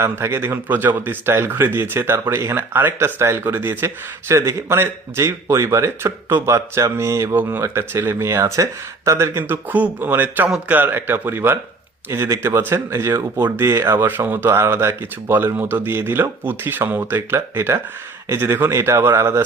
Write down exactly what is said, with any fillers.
টান থাকে, দেখুন প্রজাপতি স্টাইল করে দিয়েছে, তারপরে এখানে আরেকটা স্টাইল করে দিয়েছে, সেটা দেখি মানে যেই পরিবারে ছোট্ট বাচ্চা মেয়ে এবং একটা ছেলে মেয়ে আছে তাদের কিন্তু খুব মানে চমৎকার একটা পরিবার। এই যে দেখতে পাচ্ছেন, এই যে উপর দিয়ে আবার সম্ভবত আলাদা কিছু বলের মতো দিয়ে দিল, পুঁথি সম্ভবত এটা। এই যে দেখুন এটা আবার আলাদা